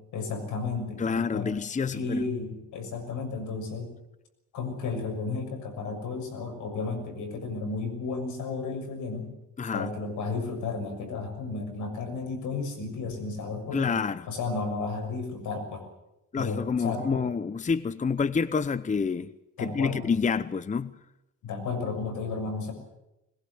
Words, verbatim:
exactamente. Claro, delicioso, pero Y exactamente, entonces, como que el relleno es el que acapara todo el sabor. Obviamente, tiene que tener muy buen sabor el relleno para que ajá, lo puedas disfrutar. No es que te vas a comer una carne allí toda insípida, sin sabor, porque, o claro. sea, no, no vas a disfrutar, pues. Lógico, Eh, o como, sea, como, sí, pues como cualquier cosa que, que tal tiene que cual, brillar, pues, ¿no? tal cual, pero como te digo, hermano, o sea,